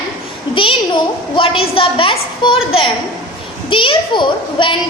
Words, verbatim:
They know what is the best for them. Therefore, when